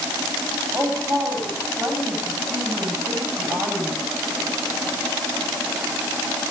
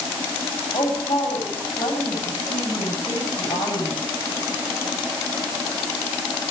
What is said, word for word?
Oh, Paul, it's so to see you in body.